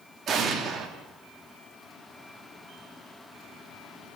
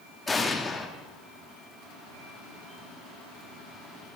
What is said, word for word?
(no speech)